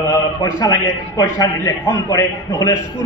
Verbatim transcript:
পয়সা লাগে, পয়সা নিলে ঢং করে, নহলে স্কুল